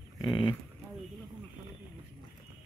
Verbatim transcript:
হুম